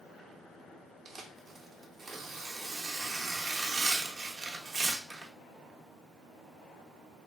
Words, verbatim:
(no speech)